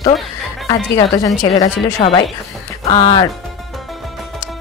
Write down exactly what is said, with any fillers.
আজকে যতজন ছেলেরা ছিল সবাই। আর